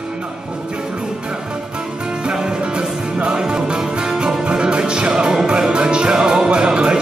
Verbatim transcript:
На будет утро, я это знаю.